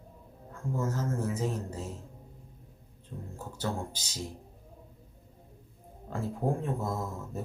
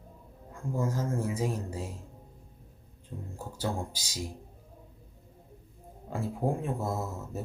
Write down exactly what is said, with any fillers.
한 번 사는 인생인데 좀 걱정 없이, 아니 보험료가 내가